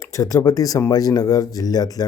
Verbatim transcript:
छत्रपती संभाजीनगर जिल्ह्यातल्या